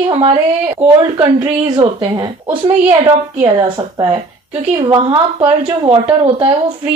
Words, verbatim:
हमारे cold countries होते हैं उसमें ये अडॉप्ट किया जा सकता है, क्योंकि वहां पर जो वाटर होता है वो फ्री